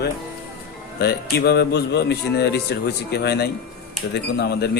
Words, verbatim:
তাই কিভাবে বুঝবো মেশিনে রিস্টার্ট হয়েছে কি হয় নাই? তো দেখুন আমাদের